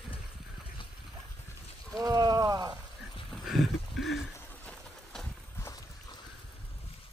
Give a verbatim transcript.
Oh.